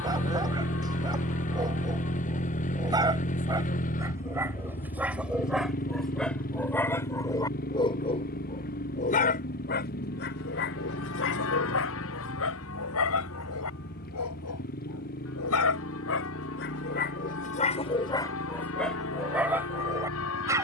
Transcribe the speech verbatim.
(no speech)